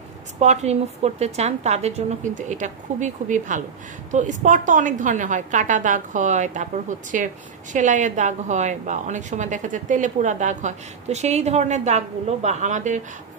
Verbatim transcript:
Spot remove করতে চান তাদের জন্য কিন্তু এটা খুবই খুবই ভালো। তো স্পট তো অনেক ধরনের হয়, কাটা দাগ হয়, তারপর হচ্ছে সেলাইয়ের দাগ হয়, বা অনেক সময় দেখা যায় তেলে পোড়া দাগ হয়। তো সেই ধরনের দাগগুলো বা আমাদের